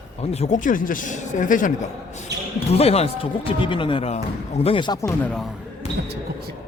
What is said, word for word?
아, 근데 저 꼭지는 진짜 센세이션이다. 분석이 이상했어. 저 꼭지 비비는 애랑 엉덩이에 싹 푸는 애랑 저 꼭지